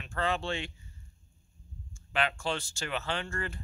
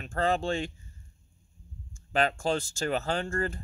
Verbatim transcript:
probably about close to a hundred.